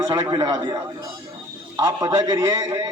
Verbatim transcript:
सड़क पे लगा दिया। आप पता करिए